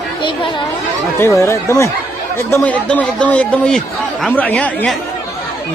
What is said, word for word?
त्यही भएर एकदमै एकदमै एकदमै एकदमै एकदमै हाम्रो यहाँ यहाँ